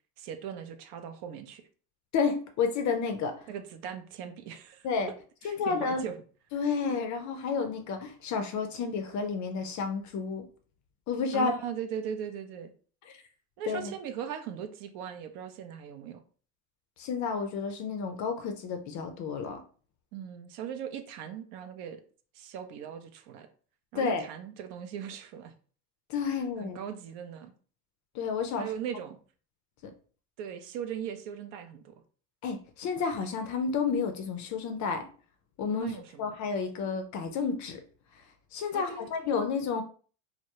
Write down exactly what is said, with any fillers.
写钝了就插到后面去。对，我记得那个。那个子弹铅笔。对，现在的对，然后还有那个小时候铅笔盒里面的香珠，我不知道。啊，对对对对对对，那时候铅对，笔盒还有很多机关，也不知道现在还有没有。现在我觉得是那种高科技的比较多了。嗯，小时候就一弹，然后那个削笔刀就出来了，然后一对弹这个东西又出来了，很对高级的呢。对，我小还时候。有那种对。对修正液、修正带很多。哎，现在好像他们都没有这种修正带。我们学那有什么？校还有一个改正纸，现在好像有那种